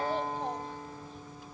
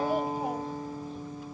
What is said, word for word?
(no speech)